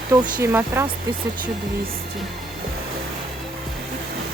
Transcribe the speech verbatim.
Товщий матрас тисяча двісті.